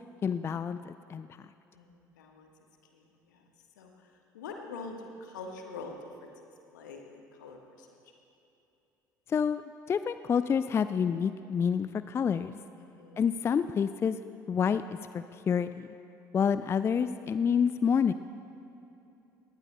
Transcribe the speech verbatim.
can balance its impact. Balance is key, yes. So, what role do cultural differences play in color perception? So, different cultures have unique meaning for colors. In Hmm. some places, white is for purity, while in others, it means mourning.